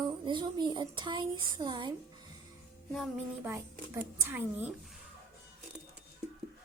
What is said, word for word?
So this will be a tiny slime, not mini bite, but tiny.